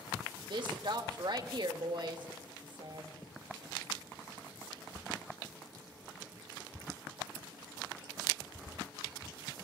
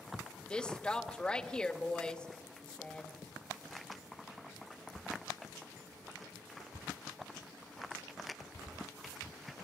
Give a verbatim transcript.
This stops right here, boys, he said.